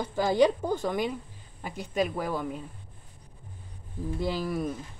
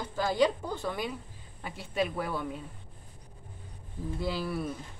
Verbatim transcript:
Hasta ayer puso, miren. Aquí está el huevo, miren. Bien